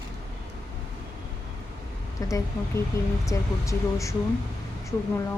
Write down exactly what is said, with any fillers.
তো দেখো কী কী মিক্সচার করছি, রসুন, শুকনো লঙ্কা,